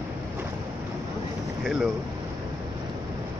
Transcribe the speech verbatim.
Hello.